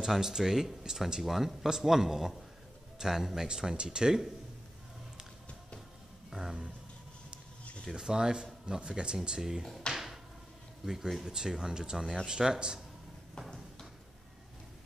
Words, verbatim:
times three is twenty-one, plus one more, ten makes twenty-two. Um, we'll do the five, not forgetting to regroup the two hundreds on the abstract.